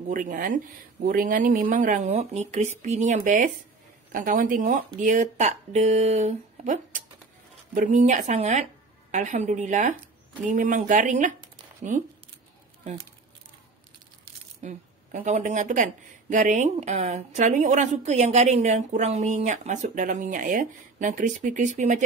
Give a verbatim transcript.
gorengan. Gorengan ni memang rangup. Ni crispy ni yang best. Kawan-kawan tengok. Dia tak ada apa berminyak sangat. Alhamdulillah. Ni memang garing lah. Ni. Ha. Hmm. Kawan-kawan dengar tu kan. Garing. Uh, selalunya orang suka yang garing dan kurang minyak masuk dalam minyak ya. Dan crispy-crispy macam